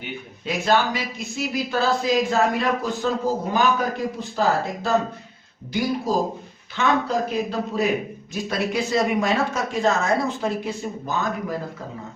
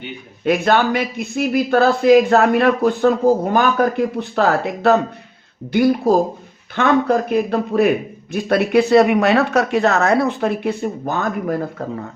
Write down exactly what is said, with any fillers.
Exam में किसी भी तरह से एग्जामिनर क्वेश्चन को घुमा करके पूछता है तो एकदम दिल को थाम करके एकदम पूरे जिस तरीके से अभी मेहनत करके जा रहा है ना उस तरीके से वहां भी मेहनत करना है।